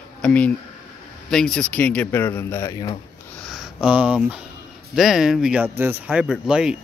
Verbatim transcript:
I mean, things just can't get better than that, you know. Um, then we got this hybrid light